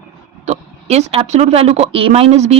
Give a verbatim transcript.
तो इस absolute value को a माइनस बी